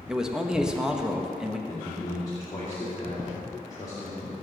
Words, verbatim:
It was only a small drove, and we